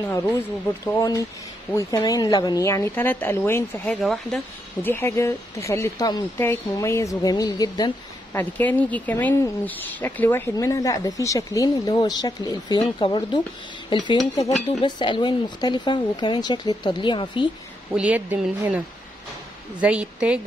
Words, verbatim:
روز وبرتقاني وكمان لبني، يعني ثلاث الوان في حاجه واحده، ودي حاجه تخلي الطقم بتاعك مميز وجميل جدا. بعد كده نيجي كمان مش شكل واحد منها، لا ده في شكلين، اللي هو الشكل الفيونكه برضو الفيونكه برضو بس الوان مختلفه، وكمان شكل التضليعه فيه، واليد من هنا زي التاج